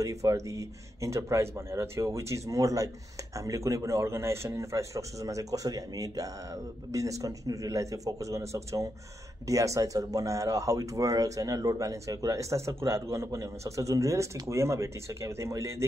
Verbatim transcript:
फर दि enterprise भनेर थियो which is more like हामीले कुनै पनि अर्गनाइजेसन इन्फ्रास्ट्रक्चरमा चाहिँ कसरी हामी बिजनेस कन्टिन्युटीलाई चाहिँ फोकस गर्न सक्छौँ डिआर साइट्सहरू बनाएर how it works Hahn load ब्यालेन्सको कुरा यस्ता यस्ता कुराहरू गर्नुपर्ने हुनसक्छ जुन रियलिस्टिक वेमा भेटिसकेको थिएँ मैले